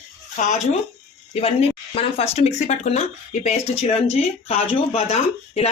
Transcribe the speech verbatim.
కాజు ఇవన్నీ మనం first mixie పట్టుకున్న ఈ పేస్ట్ చిరంజి కాజు బాదాం ఇలా